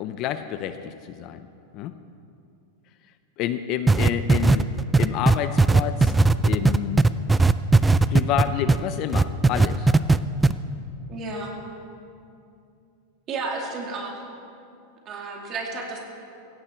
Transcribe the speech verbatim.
um gleichberechtigt zu sein. Ja? In, im, in, in, Im Arbeitsplatz, im Privatleben, was immer, alles. Ja. Ja, es stimmt auch. Ähm, vielleicht hat das